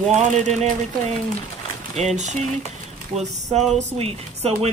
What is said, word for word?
wanted and everything, and she was so sweet. So when